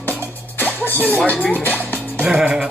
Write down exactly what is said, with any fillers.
What's your name?